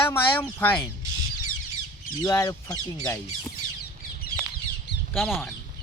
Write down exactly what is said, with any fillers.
I am fine. You are fucking guys. Come on.